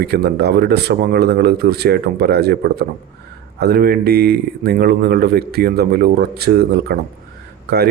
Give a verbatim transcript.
ശ്രമിക്കുന്നുണ്ട്. അവരുടെ ശ്രമങ്ങൾ നിങ്ങൾ തീർച്ചയായിട്ടും പരാജയപ്പെടുത്തണം. അതിനുവേണ്ടി നിങ്ങളും നിങ്ങളുടെ വ്യക്തിയും തമ്മിൽ ഉറച്ച് നിൽക്കണം.